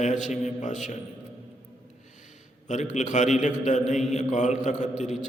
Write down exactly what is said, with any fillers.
ਆਇਆ ਛੇਵੇਂ ਪਾਤਸ਼ਾਹ ਨੇ। ਪਰ ਇੱਕ ਲਿਖਾਰੀ ਲਿਖਦਾ, ਨਹੀਂ ਅਕਾਲ ਤਖਤ ਤੇਰੀ